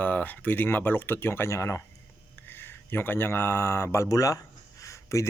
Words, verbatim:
uh, pwedeng mabaluktot yung kanyang ano, yung kanyang uh, balbula. Pwede